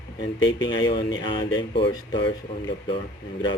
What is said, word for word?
Yan, taping ngayon ni Allen for Stars on the Floor. Yan, grabe.